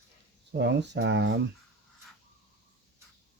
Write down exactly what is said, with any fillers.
สองสาม